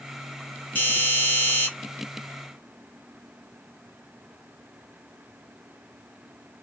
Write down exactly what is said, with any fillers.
(no speech)